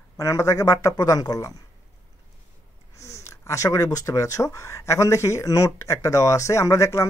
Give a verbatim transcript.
মানে আমরা তাকে বার্তা প্রদান করলাম। আশা করি বুঝতে পেরেছো। এখন দেখি নোট একটা দেওয়া আছে, আমরা দেখলাম